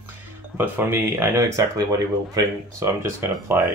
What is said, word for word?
But for me, I know exactly what it will print, so I'm just gonna apply